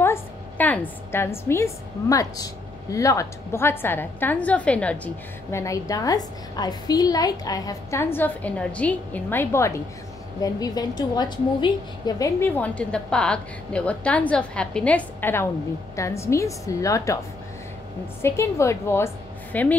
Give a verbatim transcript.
was tons. Tons means much, lot, बहुत सारा, tons of energy. When I dance, I feel like I have tons of energy in my body. When we went to watch movie, yeah, when we went in the park, there were tons of happiness around me. Tons means lot of. And second word was familiar.